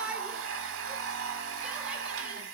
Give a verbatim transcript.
(no speech)